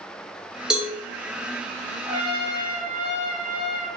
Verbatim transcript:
(no speech)